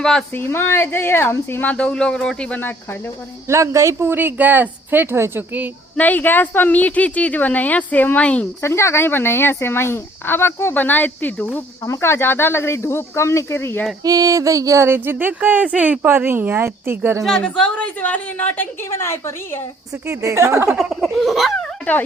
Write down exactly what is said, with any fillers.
सीमा है जो ये हम सीमा दो लोग रोटी बना के खा लो करें। लग गई पूरी गैस फिट हो चुकी। नई गैस पर मीठी चीज बनाई है सेवई, संजा कहीं बनाई है सेवई। अब को बनाए इतनी धूप, हमका ज्यादा लग रही, धूप कम निकल रही है। ये दैया रे जी देख कैसे ही पड़ रही है इतनी गर्मी। वाली नौटंकी बनाए पड़ी है इसकी देखो।